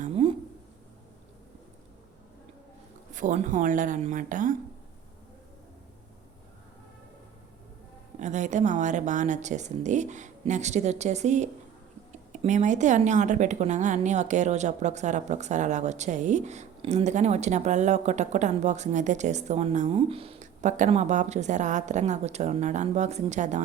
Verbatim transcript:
Phone holder అన్నమాట. అదైతే మా వారే బాగా నచ్చేసింది. నెక్స్ట్ ఇది వచ్చేసి మేమైతే అన్నీ ఆర్డర్ పెట్టుకున్నాము, అన్నీ ఒకే రోజు అప్పుడొకసారి అప్పుడొకసారి అలాగ వచ్చాయి. అందుకని వచ్చినప్పుడల్లా ఒక్కటొక్కటి అన్బాక్సింగ్ అయితే చేస్తూ ఉన్నాము. పక్కన మా బాబు చూసారు ఆత్రంగా కూర్చొని ఉన్నాడు, అన్బాక్సింగ్ చేద్దాం